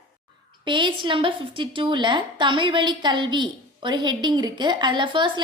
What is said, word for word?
Page number fifty டூவில் தமிழ் வழி கல்வி ஒரு ஹெட்டிங் இருக்குது. அதில் ஃபர்ஸ்ட்